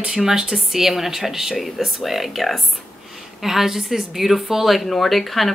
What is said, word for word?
Too much to see. I'm going to try to show you this way, I guess. It has just this beautiful like Nordic kind of